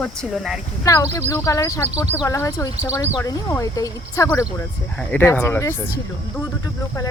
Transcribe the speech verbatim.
হচ্ছিল না আর কি। না, ওকে ব্লু কালারের শার্ট পরতে বলা হয়েছে, ও ইচ্ছা করে পরেনি, ও এটাই ইচ্ছা করে পরেছে। হ্যাঁ, এটাই ভালো লাগছে। ছিল দু দুটো ব্লু কালার